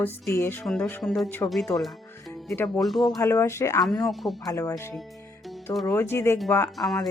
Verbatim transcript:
Pose দিয়ে সুন্দর সুন্দর ছবি তোলা, যেটা বল্টুও ভালোবাসে, আমিও খুব ভালোবাসি। তো রোজই দেখবা আমাদের